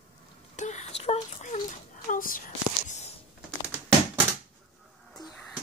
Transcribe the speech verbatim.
Der Strohfeuer aus.